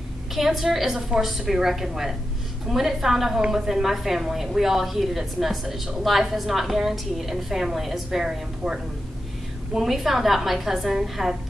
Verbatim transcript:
Cancer is a force to be reckoned with. And when it found a home within my family, we all heeded its message. Life is not guaranteed, and family is very important. When we found out my cousin had